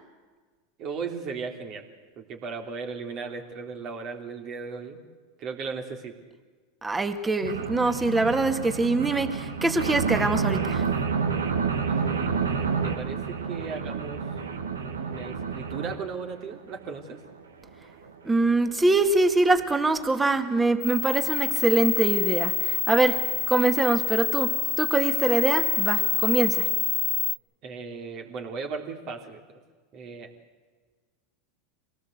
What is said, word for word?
O eso sería genial, porque para poder eliminar el estrés del laboral del día de hoy, creo que lo necesito. Ay, que... No, sí, la verdad es que sí. Dime, ¿qué sugieres que hagamos ahorita? ¿Te parece que hagamos una escritura colaborativa? ¿Las conoces? Mm, sí, sí, sí, las conozco, va. Me, me parece una excelente idea. A ver, comencemos, pero tú, ¿tú que diste la idea? Va, comienza. Eh, bueno, voy a partir fácil. Eh...